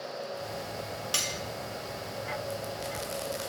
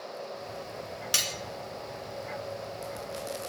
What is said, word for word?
(no speech)